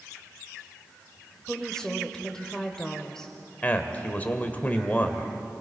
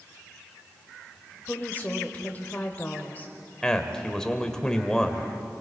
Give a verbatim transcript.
Police sold it for twenty-five dollars. And he was only twenty-one.